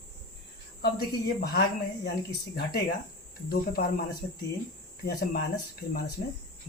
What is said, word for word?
अब देखिए ये भाग में यानी कि इससे घटेगा तो दो पे पावर माइनस में तीन, तो यहाँ से माइनस फिर माइनस में